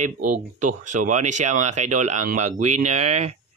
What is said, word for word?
og two. So mao ni siya mga kaidol ang mag-winner